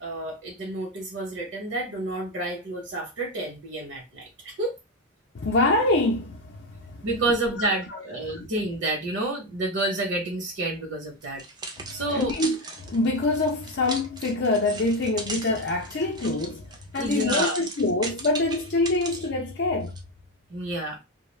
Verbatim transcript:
Uh, it, the notice was written that do not dry clothes after ten p m at night. Why? Because of that uh, thing that you know the girls are getting scared because of that. I So think because of some figure that they think which are actually clothes and they know yeah, the clothes, but then still they used to get scared. yeah.